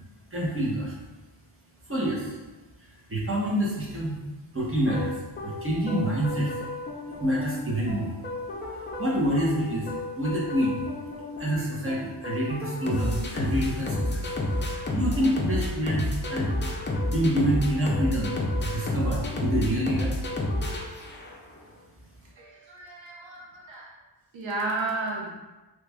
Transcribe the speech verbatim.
can feel lost. So, yes, reforming the system totally matters, but changing mindsets matters even more. What worries me is whether we, as a society, are ready to slow down and redefine success. Do you think today's students are being given enough freedom to discover who they really are? Yeah,